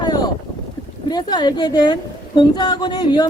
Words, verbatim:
그래서 알게 된 공자학원의 위험